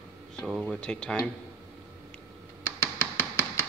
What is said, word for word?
So it will take time.